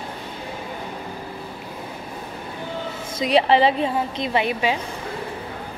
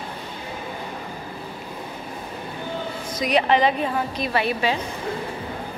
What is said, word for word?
सो ये अलग यहाँ की वाइब है।